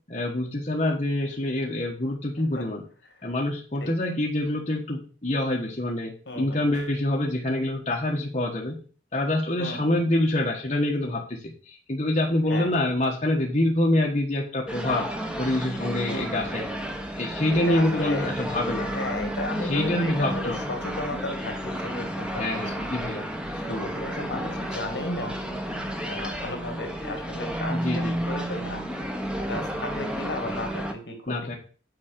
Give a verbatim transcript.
অ্যা বুঝতেছে না যে আসলে এর এর গুরুত্ব কি পরিমাণ। অ্যা মানুষ করতে ঠিক। চায় কি যেগুলোতে একটু ইয়া হয় বেশি মানে হুম, হুম। ইনকাম বেশি হবে যেখানে গেলে টাকা বেশি পাওয়া যাবে। তারা জাস্ট ওই যে হুম। সাময়িক যে বিষয়টা সেটা নিয়ে কিন্তু ভাবতেছে। কিন্তু ওই যে আপনি বললেন হ্যাঁ। না মাঝখানে যে দীর্ঘমেয়াদী যে একটা প্রভাব পরিবেশের উপরে এই গাছের, এ সেইটা নিয়ে কিন্তু মানুষ এত ভাবে না। সেইটা যদি এটা ভাবতো। কিন্তু সুন্দর একটা হ্যাঁ, হ্যাঁ। জি ভাইয়া। বলুন। যে মানুষ জানে এখন যে ভালোভাবে আসলে জি, জি। প্রয়োজন গাছ থেকে আমরা প্রাকৃতিক না থাক